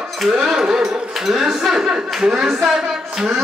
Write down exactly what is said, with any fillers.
十五、十四、十三、十。